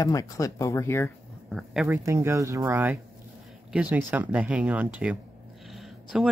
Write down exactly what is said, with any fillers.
I have my clip over here where everything goes awry. Gives me something to hang on to. So what